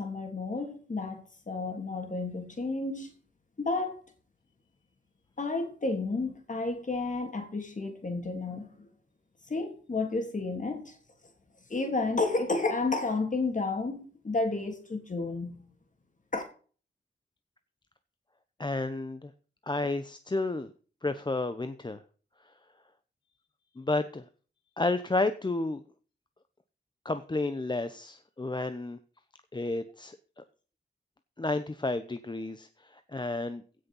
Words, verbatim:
Summer more. That's uh, not going to change. But I think I can appreciate winter now. See what you see in it. Even if I'm counting down the days to June. And I still prefer winter, but I'll try to complain less when it's ninety-five degrees and